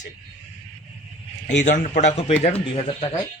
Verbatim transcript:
এই ধরনের প্রোডাক্টও পেয়ে যাবেন দুই হাজার টাকায়।